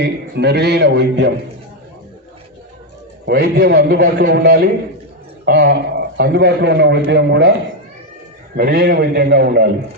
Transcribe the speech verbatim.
మెరుగైన వైద్యం వైద్యం అందుబాటులో ఉండాలి. ఆ అందుబాటులో ఉన్న వైద్యం కూడా మెరుగైన వైద్యంగా ఉండాలి.